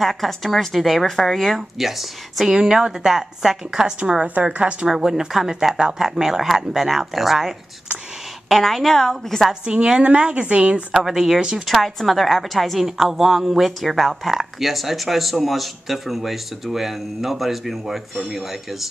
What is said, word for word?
Pack customers, do they refer you? Yes. So you know that that second customer or third customer wouldn't have come if that Valpak mailer hadn't been out there, That's right? Correct. And I know, because I've seen you in the magazines over the years, you've tried some other advertising along with your Valpak. Yes, I tried so much different ways to do it, and nobody's been working for me like it's